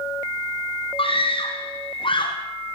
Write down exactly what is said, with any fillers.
(no speech)